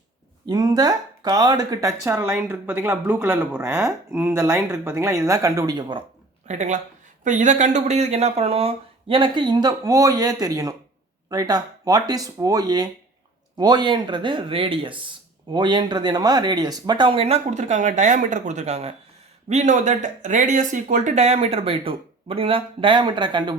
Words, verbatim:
இந்த கார்டுக்கு டச் ஆகிற லைன் இருக்குது பார்த்தீங்களா, ப்ளூ கலரில் போடுறேன். இந்த லைன் இருக்குது பார்த்தீங்களா, இதுதான் கண்டுபிடிக்க போகிறோம். ரைட்டுங்களா? இப்போ இதை கண்டுபிடிக்கிறதுக்கு என்ன பண்ணணும், எனக்கு இந்த ஓஏ தெரியணும். ரைட்டா? What is OA? ஓஏன்றது ரேடியஸ். ஓஏன்றது என்னமா ரேடியஸ். பட் அவங்க என்ன கொடுத்துருக்காங்க, டயாமீட்டர் கொடுத்துருக்காங்க. we know that radius equal to diameter by two. பார்த்தீங்களா? டயாமீட்டரை கண்டுபிடி